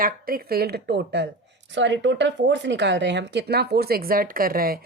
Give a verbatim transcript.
Electric field total, sorry total force निकाल रहे हैं हम, कितना फोर्स एक्सर्ट कर रहे हैं।